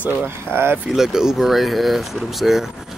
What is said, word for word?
So I feel like the Uber right here, that's what I'm saying.